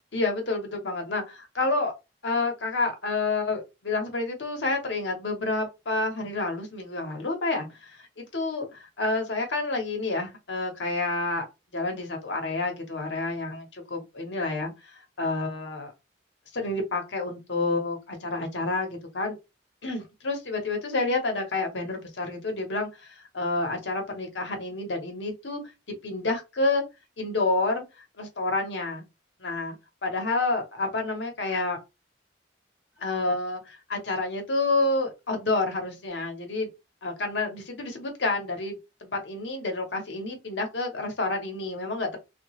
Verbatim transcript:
Iya, betul betul banget. Nah, kalau, eee, Kakak, eee, bilang seperti itu saya teringat beberapa hari lalu, seminggu yang lalu apa ya, itu, eee, saya kan lagi ini ya, eee, kayak jalan di satu area gitu, area yang cukup inilah ya, eee, sering dipakai untuk acara-acara gitu kan. Terus tiba-tiba itu saya lihat ada kayak banner besar gitu, dia bilang, eee, acara pernikahan ini dan ini tuh dipindah ke indoor restorannya. Nah, padahal apa namanya, kayak, eee, acaranya itu outdoor harusnya. Jadi, eee, karena di situ disebutkan dari tempat ini, dari lokasi ini pindah ke restoran ini. Memang nggak tep